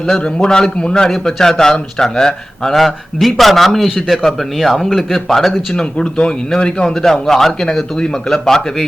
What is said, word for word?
ரொம்ப நாளுக்கு முன்னாடியே பிரச்சாரத்தை ஆரம்பிச்சிட்டாங்க. ஆனா தீபா நாமினேஷன் தேக்கப் பண்ணி அவங்களுக்கு படகு சின்னம் கொடுத்தோம் இன்ன வரைக்கும் வந்துட்டு அவங்க ஆர்கே நகர் தொகுதி மக்களை பார்க்கவே